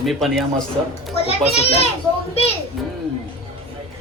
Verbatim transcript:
मी पण या मस्त उपास